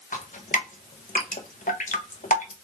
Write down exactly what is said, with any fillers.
(no speech)